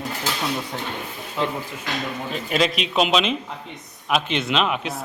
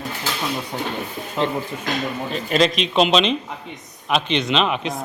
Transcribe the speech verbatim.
সুন্দর সাইকেল, সর্বোচ্চ সুন্দর মডেল। এটা কি কোম্পানি? আকিস। আকিস না? আকিস